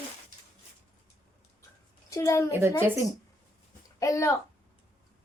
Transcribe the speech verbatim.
చూడండి ఇది వచ్చేసి ఎల్లో